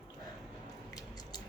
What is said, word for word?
(no speech)